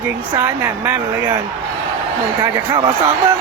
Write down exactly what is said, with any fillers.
ยิงซ้ายแน่นแม่นเลยกันเมืองไทยจะเข้ามาสองเมือง